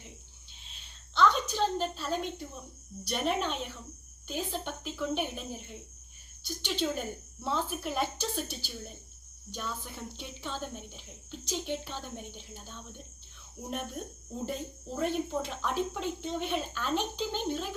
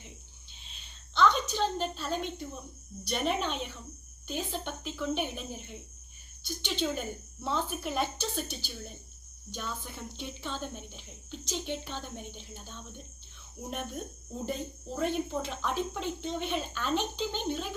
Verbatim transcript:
ஆகச்சிறந்த தலைமைத்துவம், ஜனநாயகம், தேசபக்தி கொண்ட இளைஞர்கள், சுற்றுச்சூழல், மாசுக்கள் அற்ற சுற்றுச்சூழல், யாசகம் கேட்காத மனிதர்கள், பிச்சை கேட்காத மனிதர்கள், அதாவது உணவு, உடை, உறையில் போன்ற அடிப்படை தேவைகள் அனைத்துமே நிறைவு